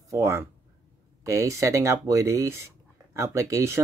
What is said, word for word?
form. Okay, setting up with this application.